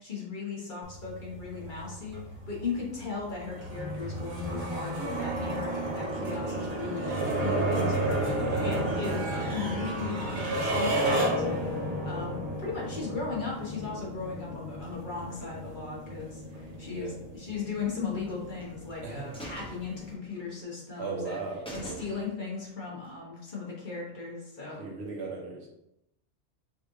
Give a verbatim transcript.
She's really soft-spoken, really mousy, but you could tell that her character is going through hard with that anger, that chaos is really and, um, pretty much she's growing up, but she's also growing up on the, on the wrong side of the law, because she is she's doing some illegal things, like uh, hacking into computer systems oh, wow. and, and stealing things from um, some of the characters. So you really got on hers.